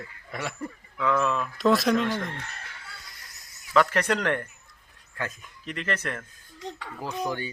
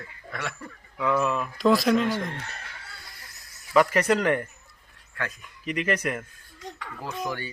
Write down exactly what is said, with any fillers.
তোমার মিনা যাবে ভাত খাইছেন না খাইছি কি দি খাইছেন গোসরি